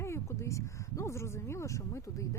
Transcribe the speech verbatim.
кудись. Ну, зрозуміло, що ми туди йдемо